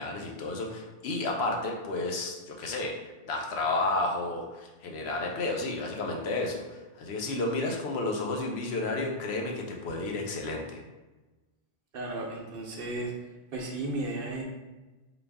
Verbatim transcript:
y todo eso. Y aparte, pues, yo qué sé, dar trabajo, generar empleo, sí, básicamente eso. Así que si lo miras como los ojos de un visionario, créeme que te puede ir excelente. Claro, entonces, pues sí, mi idea es